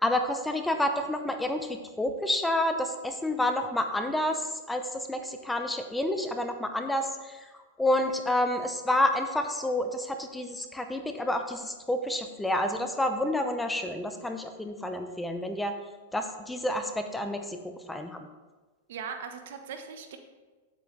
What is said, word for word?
Aber Costa Rica war doch noch mal irgendwie tropischer. Das Essen war noch mal anders als das mexikanische, ähnlich, aber noch mal anders. Und ähm, es war einfach so, das hatte dieses Karibik, aber auch dieses tropische Flair. Also das war wunder, wunderschön. Das kann ich auf jeden Fall empfehlen, wenn dir das, diese Aspekte an Mexiko gefallen haben. Ja, also tatsächlich steht